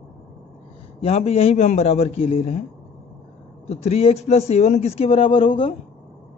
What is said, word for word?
यहाँ पे यहीं पे हम बराबर किए ले रहे हैं, तो थ्री एक्स प्लस सेवन किसके बराबर होगा,